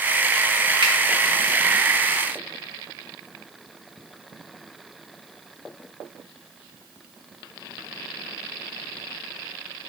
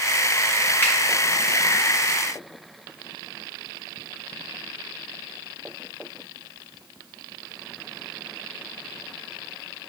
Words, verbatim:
(no speech)